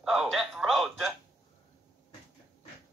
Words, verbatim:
Oh, death row. Oh, death.